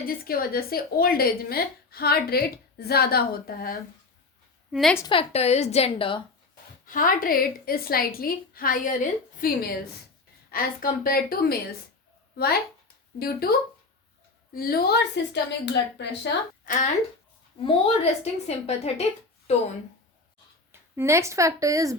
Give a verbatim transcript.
जिसके वजह से ओल्ड एज में हार्ट रेट ज़्यादा होता है। Next factor is gender. Heart rate is slightly higher in females as compare to mails. Y? Due to lower systemic blood pressure and more resting sympathetic tone. Next factor is